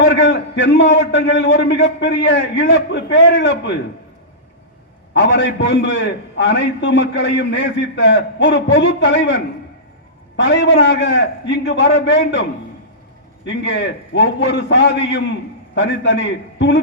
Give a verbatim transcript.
அவர்கள் தென் மாவட்டங்களில் ஒரு மிகப்பெரிய இழப்பு, பேரிழப்பு. அவரை போன்று அனைத்து மக்களையும் நேசித்த ஒரு பொது தலைவன் தலைவனாக இங்கு வர வேண்டும். இங்கே ஒவ்வொரு சாதியும் தனித்தனி துணு